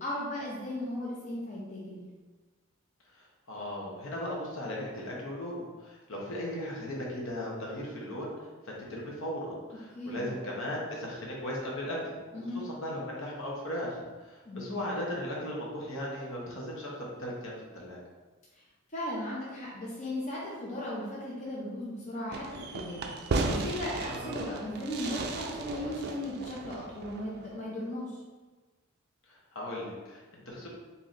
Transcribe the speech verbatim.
أعرف بقى إزاي إن هو لسه ينفع يتاكل؟ آه، وهنا بقى بُصّي على ريحة الأكل ولونه، لو في أي ريحة غريبة كده أو تغيير في اللون فأنتِ ترميه فورًا، ولازم أوكي. كمان تسخّنيه كويس قبل الأكل، اهم. خصوصًا بقى لو كان لحمة أو فراخ، بس هو إمم. عادةً الأكل المطبوخ يعني ما بيتخزّنش أكتر من ثلاثة أيام في التلاجة. فعلًا عندك حق، بس يعني ساعات الخضار أو الفاكهة كده بتبوظ بسرعة حتى في التلاجة، إزاي بقى أغسل وأخزنهم بدري عشان ما يبوظش مني بشكل أطول وما يض ما يضرناش؟ هاقول لِك، أنتِ اغسلي